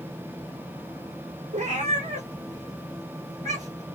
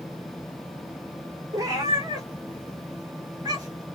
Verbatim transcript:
(no speech)